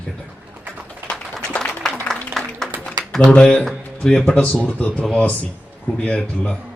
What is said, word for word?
നമ്മുടെ പ്രിയപ്പെട്ട സുഹൃത്ത് പ്രവാസി കൂടിയായിട്ടുള്ള